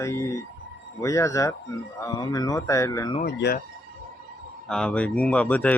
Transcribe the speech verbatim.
એ વયા જાત અમે નહોતા એટલે ન ગયા. હા ભાઈ બૂમા બધા